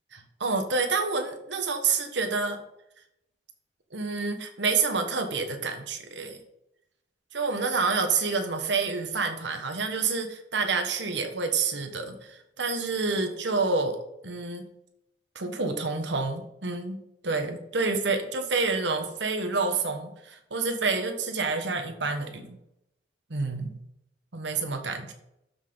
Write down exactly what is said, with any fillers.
哦，对，但我那时候吃觉得，嗯，没什么特别的感觉。就我们那早上有吃一个什么飞鱼饭团，好像就是大家去也会吃的，但是就嗯普普通通，嗯，对，对于飞就飞鱼那种飞鱼肉松，或是飞鱼就吃起来就像一般的鱼，嗯，我没什么感觉。